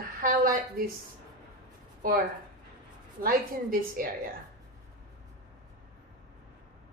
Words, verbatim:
Highlight this or lighten this area.